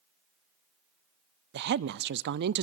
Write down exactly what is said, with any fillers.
The headmaster's gone into